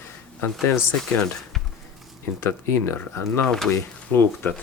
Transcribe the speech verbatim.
and ten seconds in that inner, and now we look that